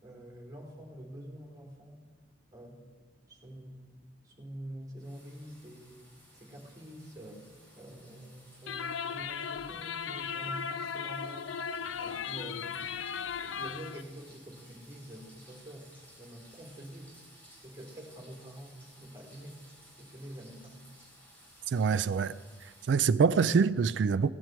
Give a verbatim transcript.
Euh, l'enfant, le besoin de l'enfant, euh, son, son, ses envies, ses, ses caprices, euh, son, son, le mieux quelque chose qu'il faut que tu dises, que ce soit qu'on te dise, c'est que être à nos parents, c'est pas aimer, c'est que les amis. C'est vrai, c'est vrai. C'est vrai que c'est pas facile parce qu'il y a beaucoup